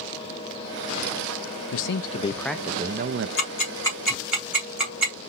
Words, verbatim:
There seems to be practically no limit.